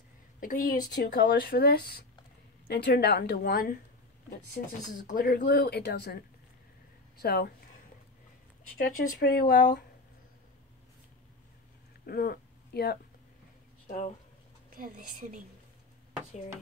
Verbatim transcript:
Like, we used two colors for this, and it turned out into one. But since this is glitter glue, it doesn't. So, stretches pretty well. No, yep. So, God, listening. Siri.